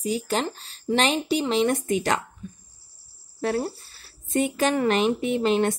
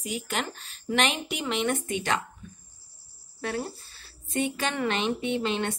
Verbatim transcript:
secant ninety minus theta. பாருங்க secant ninety minus